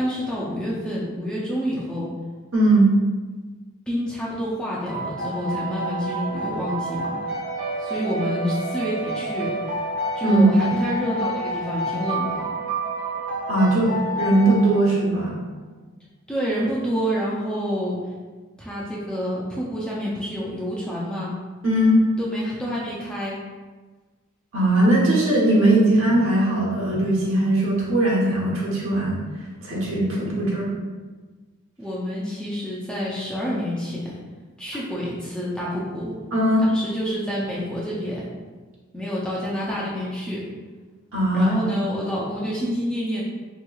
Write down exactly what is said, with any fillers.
但是到五月份五月中以后嗯。冰差不多化掉了之后，才慢慢进入那个旺季嘛。所以我们四月底去，就嗯。还不太热闹，那个地方也挺冷的。啊，就人不多是吧？对，人不多，然后它这个瀑布下面不是有游船吗？嗯。都没都还没开。啊，那这是你们已经安排好的旅行，还是说突然想要出去玩才去瀑布这儿？我们其实在十二年前去过一次大瀑布，当嗯。时就是在美国这边，没有到加拿大那边去。然后啊。呢，我老公就心心念念